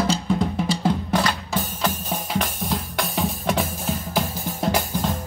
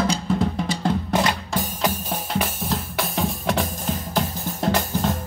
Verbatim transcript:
(no speech)